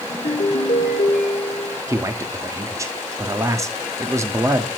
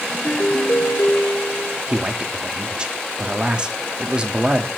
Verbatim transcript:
He wiped it with a handkerchief, but alas, it was blood,